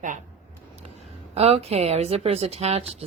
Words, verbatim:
that. Okay, our zipper is attached.